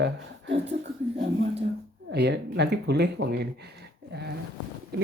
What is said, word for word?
Itu kebijakan macam. Ya, nanti boleh kok ini. Uh, ini